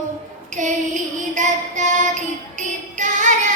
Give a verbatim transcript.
Okay, that that it